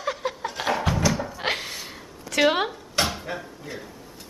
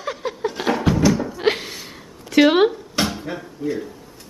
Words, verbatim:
Two of them? Yeah, weird.